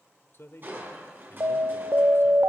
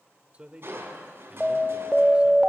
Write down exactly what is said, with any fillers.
So they do.